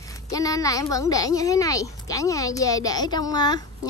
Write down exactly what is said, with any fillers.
cho nên là em vẫn để như thế này. Cả nhà về để trong uh,